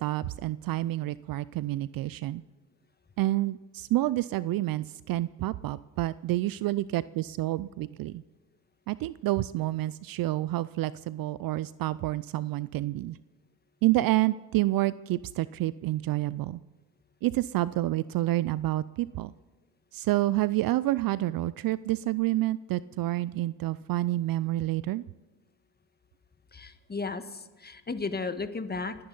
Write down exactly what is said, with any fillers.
stops, and timing require communication. And small disagreements can pop up, but they usually get resolved quickly. I think those moments show how flexible or stubborn someone can be. In the end, teamwork keeps the trip enjoyable. It's a subtle way to learn about people. So, have you ever had a road trip disagreement that turned into a funny memory later? Yes, and you know, looking back,